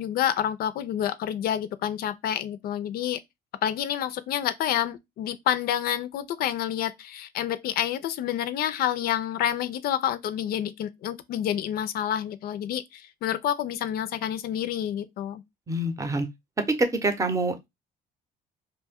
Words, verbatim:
Juga orang tuaku juga kerja gitu kan, capek gitu. Jadi apalagi ini maksudnya nggak tahu ya, di pandanganku tuh kayak ngelihat M-B-T-I itu sebenarnya hal yang remeh gitu loh Kak, untuk dijadikin untuk dijadiin masalah gitu loh. Jadi menurutku aku bisa menyelesaikannya sendiri gitu. Mmm, paham. Tapi ketika kamu